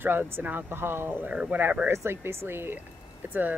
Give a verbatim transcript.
drugs and alcohol or whatever. It's like basically, it's a